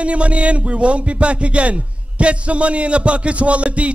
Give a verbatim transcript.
Any money in, we won't be back again. Get some money in the buckets while the D J